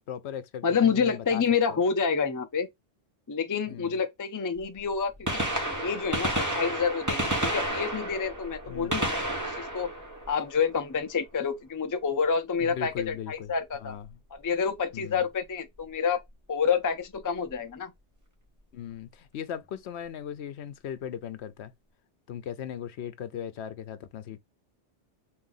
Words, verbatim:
Proper expectation मतलब मुझे लगता है कि मेरा हो जाएगा यहाँ पे, लेकिन मुझे लगता है कि नहीं भी होगा, क्योंकि ये जो है ना अट्ठाईस हजार वो दे नहीं दे रहे, तो मैं तो बोलूँगा इस चीज को आप जो है कंपेंसेट करो, क्योंकि मुझे ओवरऑल तो मेरा पैकेज अट्ठाईस हजार का था, अभी अगर वो पच्चीस हजार रुपए दें तो मेरा ओवरऑल पैकेज तो कम हो जाएगा ना। हम्म ये सब कुछ तुम्हारे नेगोशिएशन स्किल पे डिपेंड करता है, तुम कैसे नेगोशिएट करते हो एचआर के साथ अपना सीट।